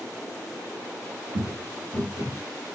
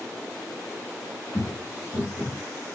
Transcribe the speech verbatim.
(no speech)